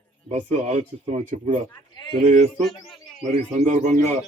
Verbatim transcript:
bus ఆలోచిస్తామని చెప్పి కూడా తెలియజేస్తూ మరి ఈ సందర్భంగా